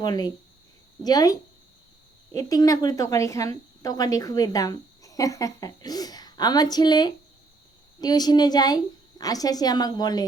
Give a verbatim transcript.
বলে, জয় এতিং না করে তরকারি খান, তরকারি খুবই দাম। আমার ছেলে টিউশনে যায়, আসে আসে আমাকে বলে,